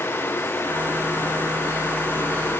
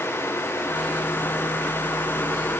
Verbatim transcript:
(no speech)